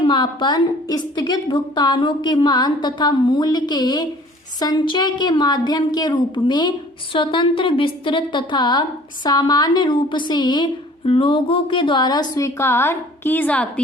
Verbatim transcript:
मापन स्थगित भुगतानों के मान तथा मूल्य के संचय के माध्यम के रूप में स्वतंत्र, विस्तृत तथा सामान्य रूप से लोगों के द्वारा स्वीकार की जाती